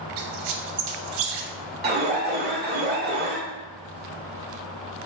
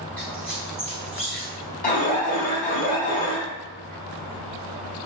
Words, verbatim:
(no speech)